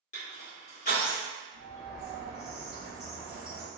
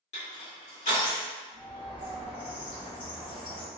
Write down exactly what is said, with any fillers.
(no speech)